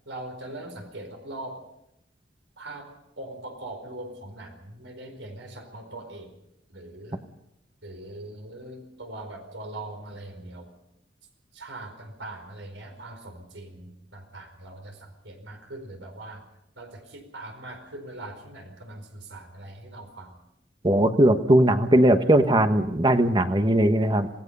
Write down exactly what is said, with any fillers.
เราจะเริ่มสังเกตรอบๆภาพองค์ประกอบรวมของหนังไม่ได้เพียงแค่เฉพาะตัวเอกหรือหรือตัวแบบตัวรองอะไรอย่างเดียวฉากต่างๆอะไรเงี้ยความสมจริงต่างๆเราจะสังเกตมากขึ้นหรือแบบว่าเราจะคิดตามมากขึ้นเวลาที่หนังกำลังสื่อสารอะไรให้เราฟังโอ้คือแบบดูหนังเป็นเลยแบบเชี่ยวชาญได้ดูหนังอะไรอย่างนี้เลยใช่ไหมครับ